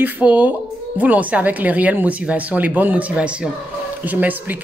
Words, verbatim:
Il faut vous lancer avec les réelles motivations, les bonnes motivations. Je m'explique.